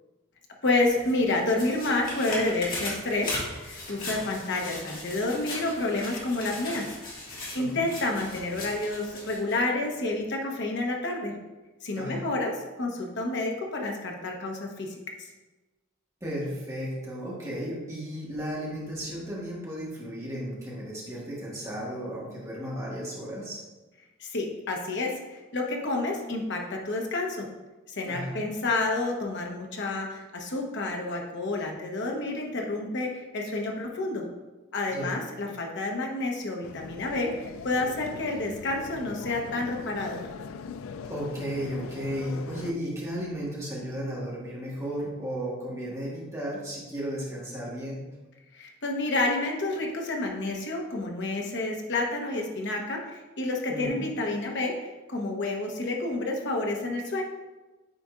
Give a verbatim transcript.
Pues mira, dormir mal puede deberse a estrés, uso de pantallas antes de dormir o problemas como las mías. Intenta mantener horarios regulares y evita cafeína en la tarde. Si no Ajá. mejoras, consulta a un médico para descartar causas físicas. Perfecto, ok. ¿Y la alimentación también puede influir en que me despierte cansado aunque duerma varias horas? Sí, así es. Lo que comes impacta tu descanso. Cenar Ah, pensado, tomar mucha azúcar o alcohol antes de dormir interrumpe el sueño profundo. claro. Además, la falta de magnesio o vitamina B puede hacer que el descanso no sea tan reparador. Ok, ok. Oye, ¿y qué alimentos ayudan a dormir mejor o conviene evitar si quiero descansar bien? Pues mira, alimentos ricos en magnesio como nueces, plátano y espinaca y los que tienen Ujú. vitamina B como huevos y legumbres favorecen el sueño.